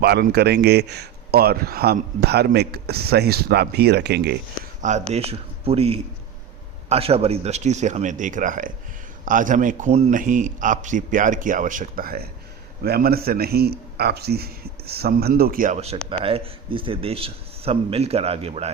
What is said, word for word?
पालन करेंगे और हम धार्मिक सहिष्णुता भी रखेंगे। आज देश पूरी आशा भरी दृष्टि से हमें देख रहा है। आज हमें खून नहीं, आपसी प्यार की आवश्यकता है। वैमनस्य नहीं, आपसी संबंधों की आवश्यकता है, जिससे देश सब मिलकर आगे बढ़ाए।